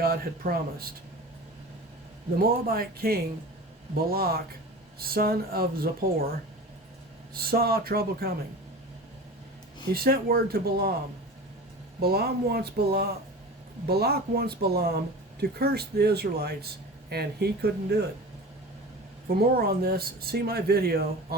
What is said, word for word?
God had promised. The Moabite king, Balak, son of Zippor, saw trouble coming. He sent word to Balaam. Balaam wants Bala- Balak wants Balaam to curse the Israelites, and he couldn't do it. For more on this, see my video on